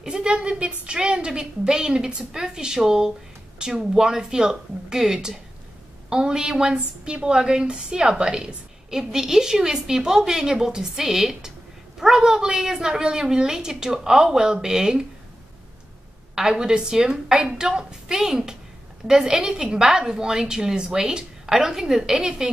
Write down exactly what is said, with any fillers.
Is it then a bit strange, a bit vain, a bit superficial to want to feel good only when people are going to see our bodies? If the issue is people being able to see it, probably is not really related to our well-being, I would assume. I don't think there's anything bad with wanting to lose weight. I don't think there's anything